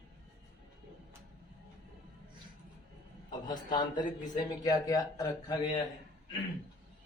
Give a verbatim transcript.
अब हस्तांतरित विषय में क्या क्या रखा गया है।